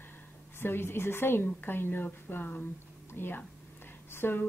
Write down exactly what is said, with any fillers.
So it's, it's the same kind of um, yeah. So